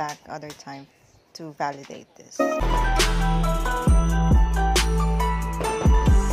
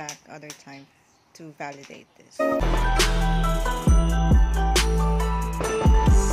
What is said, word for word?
back other time to validate this.